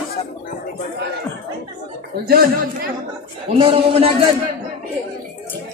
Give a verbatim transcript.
Uljan, ular mau menangkan.